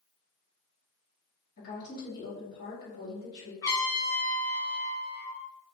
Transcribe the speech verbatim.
I got into the open park, avoiding the trees.